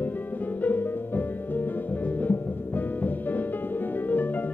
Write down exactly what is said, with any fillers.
(no speech)